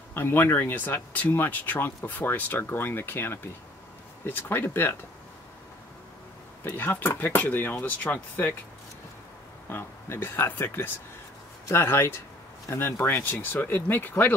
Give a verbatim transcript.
I'm wondering, is that too much trunk before I start growing the canopy? It's quite a bit. But you have to picture the, you know, this trunk thick, well, maybe that thickness, that height, and then branching. So it'd make quite a